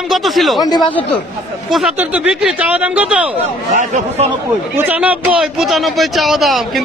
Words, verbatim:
কত ছিল? পঁচাত্তর তো বিক্রি, চাওয়া দাম কত? পঁচানব্বই পঁচানব্বই চাওয়া দাম।